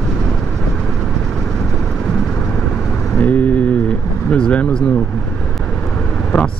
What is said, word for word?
E nos vemos no próximo.